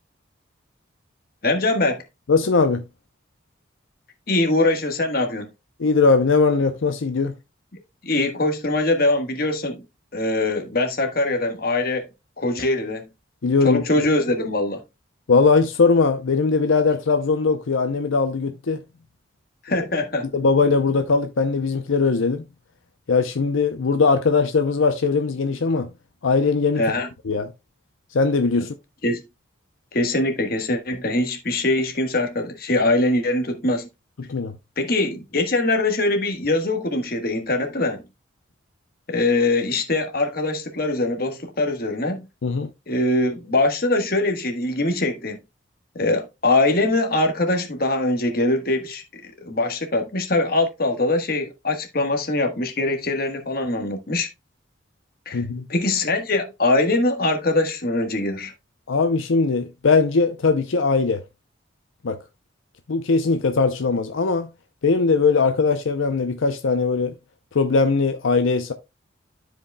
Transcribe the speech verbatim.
Hem Canberk. Nasılsın abi? İyi uğraşıyor. Sen ne yapıyorsun? İyidir abi. Ne var ne yok. Nasıl gidiyor? İyi koşturmaca devam. Biliyorsun e, ben Sakarya'dayım. Aile Kocaeli'de. Çoluk Biliyorum. çocuğu özledim valla. Vallahi hiç sorma. Benim de birader Trabzon'da okuyor. Annemi de aldı gitti. Biz de babayla burada kaldık. Ben de bizimkileri özledim. Ya şimdi burada arkadaşlarımız var. Çevremiz geniş ama ailenin yerini Aha, tutuyor ya. Sen de biliyorsun. kes- Kesinlikle kesinlikle. Hiçbir şey hiç kimse arkadaş. Şey ailenin yerini tutmaz. Tutmuyor. Peki geçenlerde şöyle bir yazı okudum şeyde internette de. E, işte arkadaşlıklar üzerine, dostluklar üzerine. Hı hı. E, başta da şöyle bir şeydi. ilgimi çekti. E, aile mi arkadaş mı daha önce gelir diye bir ş- başlık atmış. Tabii alt alta da şey açıklamasını yapmış, gerekçelerini falan anlatmış. Hı hı. Peki sence aile mi arkadaş mı önce gelir? Abi şimdi bence tabii ki aile. Bak bu kesinlikle tartışılamaz ama benim de böyle arkadaş çevremde birkaç tane böyle problemli aile